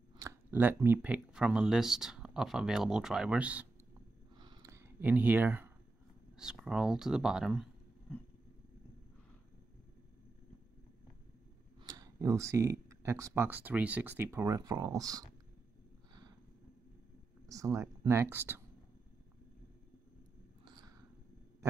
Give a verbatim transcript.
let me pick from a list of available drivers. In here, scroll to the bottom. You'll see Xbox three sixty peripherals. Select next.